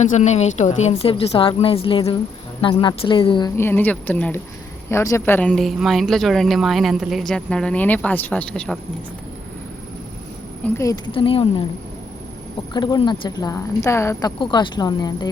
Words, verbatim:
ఉన్నాయి వేస్ట్ అవుతాయి. ఎంతసేపు చూసి ఆర్గనైజ్ లేదు, నాకు నచ్చలేదు ఇవన్నీ చెప్తున్నాడు. ఎవరు చెప్పారండి? మా ఇంట్లో చూడండి మా ఆయన ఎంత లేట్ చేస్తున్నాడు. నేనే ఫాస్ట్ ఫాస్ట్గా షాపింగ్ చేస్తాను. ఇంకా ఎతుకుతూనే ఉన్నాడు. ఒక్కడు కూడా నచ్చట్లా. అంత తక్కువ కాస్ట్లో ఉన్నాయంట.